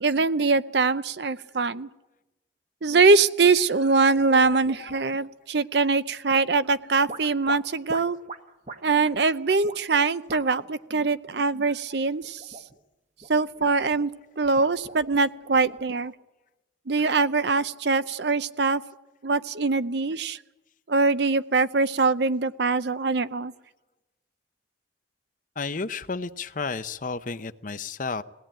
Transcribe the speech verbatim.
Even the attempts are fun. There's this one lemon herb chicken I tried at a cafe months ago, and I've been trying to replicate it ever since. So far, I'm close, but not quite there. Do you ever ask chefs or staff what's in a dish? Or do you prefer solving the puzzle on your own? I usually try solving it myself.